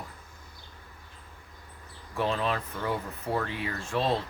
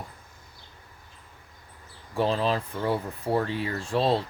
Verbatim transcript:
going on for over forty years old.